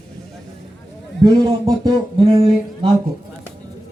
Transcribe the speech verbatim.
ಬೇಳೂರು ಒಂಬತ್ತು, ಮುನ್ನಳ್ಳಿ ನಾಲ್ಕು.